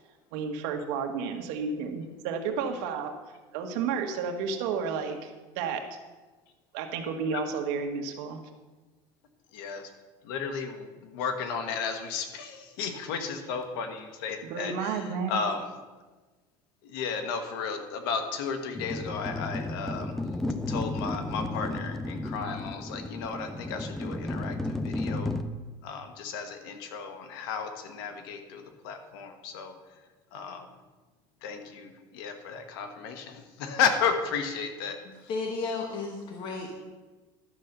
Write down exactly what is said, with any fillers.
when you first log in. So you can set up your profile, go to merch, set up your store, like that. I think will be also very useful. Yes, literally working on that as we speak, which is so funny you say that. Um, yeah, no, for real. About two or three days ago, I, I um, told my, my partner in crime, I was like, you know what, I think I should do an interactive video um, just as an intro on how to navigate through the platform. So um, thank you, yeah, for that confirmation. I appreciate that. Video is great.